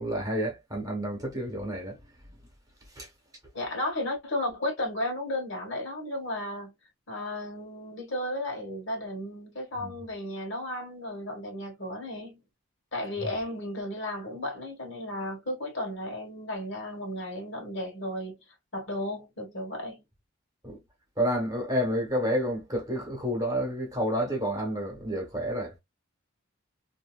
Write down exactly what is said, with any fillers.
là hay ấy, anh anh đang thích cái chỗ này đó. Dạ đó thì nói chung là cuối tuần của em cũng đơn giản vậy đó, nói chung là à, đi chơi với lại gia đình, cái xong về nhà nấu ăn rồi dọn dẹp nhà cửa này. Tại vì em bình thường đi làm cũng bận ấy, cho nên là cứ cuối tuần là em dành ra một ngày em dọn dẹp rồi giặt đồ kiểu kiểu vậy. Còn anh em có vẻ còn cực cái khu đó, cái khâu đó, chứ còn anh là giờ khỏe rồi.